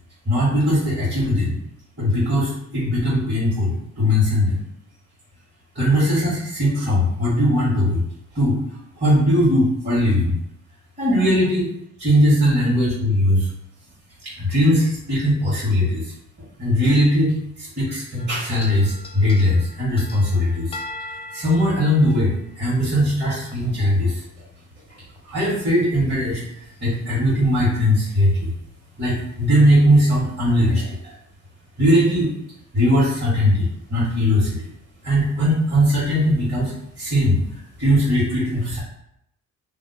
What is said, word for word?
not because they achieved them, but because it became painful to mention them. Conversations shift from what do you want to be to what do you do for a living. And reality changes the language we use. Dreams speak in possibilities, and reality speaks in salaries, deadlines, and responsibilities. Somewhere along the way, ambition starts feeling childish. I have felt embarrassed like admitting my dreams lately, like they make me sound unrealistic. Reality rewards certainty, not curiosity. And when uncertainty becomes sin, dreams retreat into silence.